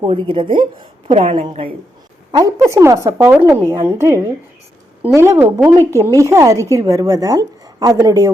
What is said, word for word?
போதுகிறது புராணங்கள். ஐப்பசி மாச பௌர்ணமி அன்று நிலவு பூமிக்கு மிக அருகில் வருவதால் அதனுடைய